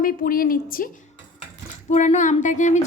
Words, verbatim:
আমি পুড়িয়ে নিচ্ছি। পোড়ানো আমটাকে আমি